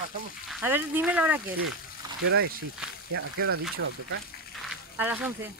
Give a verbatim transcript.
A ver, dime la hora que es. Sí. ¿Qué hora es? Sí. ¿A qué hora ha dicho autocar? A las once.